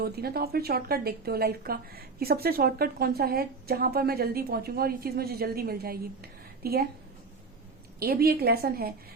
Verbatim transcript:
होती ना, तो आप फिर शॉर्टकट देखते हो लाइफ का कि सबसे शॉर्टकट कौन सा है जहां पर मैं जल्दी पहुंचूंगा और ये चीज मुझे जल्दी मिल जाएगी। ठीक है, ये भी एक लेसन है